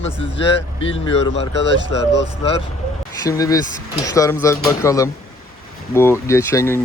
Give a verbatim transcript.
mı sizce? Bilmiyorum arkadaşlar, dostlar. Şimdi biz kuşlarımıza bir bakalım. Bu geçen gün